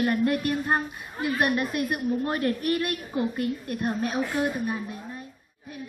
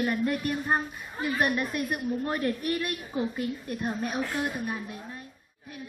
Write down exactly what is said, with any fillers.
là nơi tiên thăng, nhân dân đã xây dựng một ngôi đền uy linh cổ kính để thờ mẹ Âu Cơ từ ngàn đời nay.